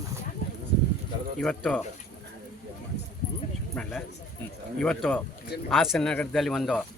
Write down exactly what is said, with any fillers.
ಇವತ್ತು ಇವತ್ತು ಹಾಸನ ನಗರದಲ್ಲಿ ಒಂದು